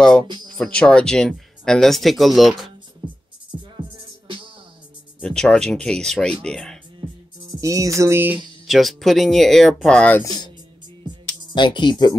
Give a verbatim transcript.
well for charging. And let's take a look. The charging case right there. Easily just put in your AirPods and keep it